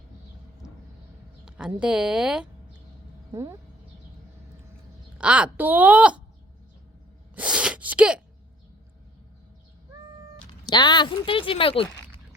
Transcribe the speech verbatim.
안 돼. 응? 아, 또! 쉽게! 야, 흔들지 말고.